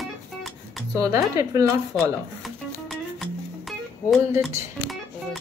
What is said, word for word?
so that it will not fall off. Hold it